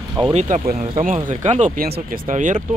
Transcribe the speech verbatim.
Ahorita pues nos estamos acercando, pienso que está abierto.